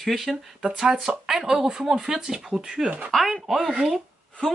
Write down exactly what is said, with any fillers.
Türchen. Da zahlst du ein Euro fünfundvierzig pro Tür. ein Euro